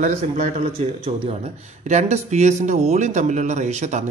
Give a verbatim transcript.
വളരെ സിമ്പിൾ ആയിട്ടുള്ള ചോദ്യമാണ്. രണ്ട് സ്പിയേഴ്സിന്റെ വോളിയം തമ്മിലുള്ള റേഷ്യോ